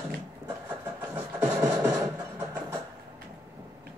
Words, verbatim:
(no speech)